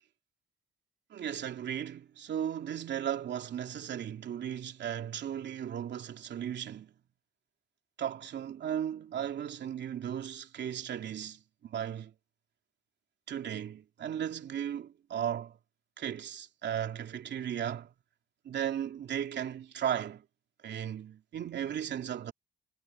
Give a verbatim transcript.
Yes, agreed. So this dialogue was necessary to reach a truly robust solution. Talk soon, and I will send you those case studies by today. And let's give our kids a cafeteria, then they can thrive in in every sense of the